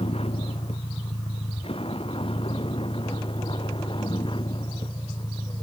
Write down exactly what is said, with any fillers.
(no speech)